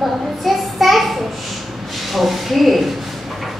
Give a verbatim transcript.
But it says starfish. Okay.